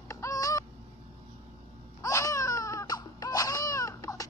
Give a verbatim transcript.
(no speech)